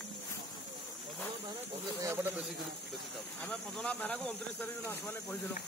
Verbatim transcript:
ପଦନା ବେଶୀ ବେଶୀ ଆମେ ପଦନା ବେରାକୁ ଅଣତିରିଶ ତାରିଖ ଦିନ ଆସିବା କହିଥିଲୁ।